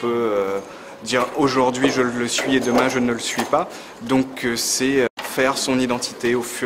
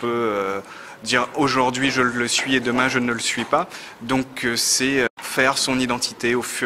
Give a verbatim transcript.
peut euh, dire aujourd'hui je le suis et demain je ne le suis pas. Donc c'est faire son identité au fur